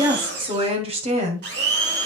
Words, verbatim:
Yes, so I understand.